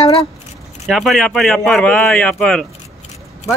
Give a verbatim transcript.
यहाँ पर यहाँ पर यहाँ पर भाई यहाँ पर